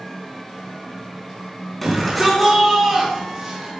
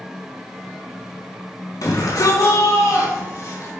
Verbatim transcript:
Come on!